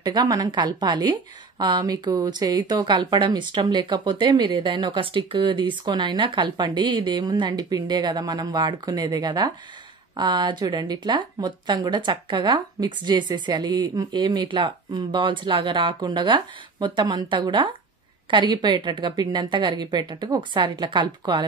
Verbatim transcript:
గా మనం కలపాలి. మీకు చేయితో కలపడం ఇష్టం లేకపోతే మీరు ఏదైనా ఒక స్టిక్ తీసుకొని అయినా కలపండి. ఇదేముందండి, పిండే కదా, మనం వాడుకునేదే కదా. చూడండి, ఇట్లా మొత్తం కూడా చక్కగా మిక్స్ చేసేసేయాలి. ఏమి ఇట్లా బాల్స్ లాగా రాకుండా మొత్తం అంతా కూడా కరిగిపోయేటట్టుగా, పిండి అంతా కరిగిపోయేటట్టుగా ఒకసారి ఇట్లా కలుపుకోవాలి.